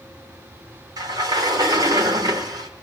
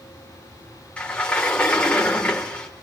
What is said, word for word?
(no speech)